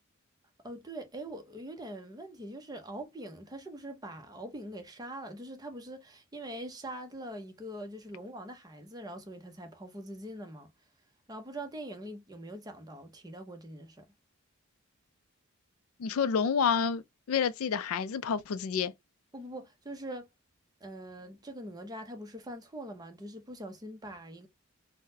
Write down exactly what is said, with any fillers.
哦，对，哎，我有点问题，就是敖丙他是不是把敖丙给杀了？就是他不是因为杀了一个就是龙王的孩子，然后所以他才剖腹自尽的吗？然后不知道电影里有没有讲到提到过这件事儿。你说龙王为了自己的孩子剖腹自尽？不不不，就是，呃，这个哪吒他不是犯错了吗？就是不小心把一